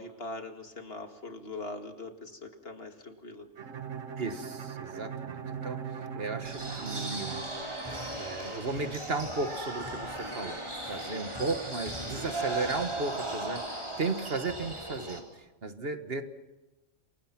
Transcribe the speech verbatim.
e para no semáforo do lado da pessoa que tá mais tranquila. Isso, exatamente. Então, eu acho que é, eu vou meditar um pouco sobre o que você falou, fazer um pouco, mas desacelerar um pouco, fazer. Tenho que fazer, tenho que fazer, mas de, de